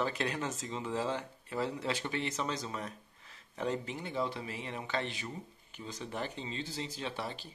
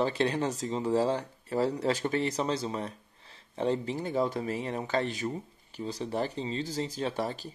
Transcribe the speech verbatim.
Tava querendo a segunda dela, eu, eu acho que eu peguei só mais uma. Ela é bem legal também, ela é um kaiju que você dá, que tem mil e duzentos de ataque.